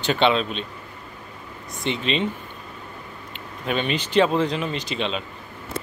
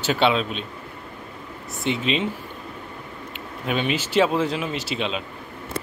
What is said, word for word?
হচ্ছে কালারগুলি sea green, তবে মিষ্টি আপুদের জন্য মিষ্টি কালার।